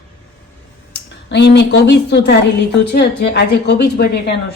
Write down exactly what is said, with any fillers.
અહીં મેં કોબીજ સુધારી લીધું છે. આજે કોબીજ બટેટાનું